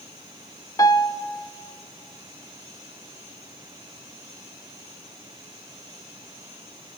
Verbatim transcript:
(no speech)